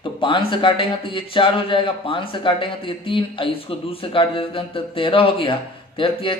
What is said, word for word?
तो पाँच से काटेंगे तो ये चार हो जाएगा, पाँच से काटेंगे तो ये तीन, इसको दो से काट देते हैं तो तेरह हो गया, तेरह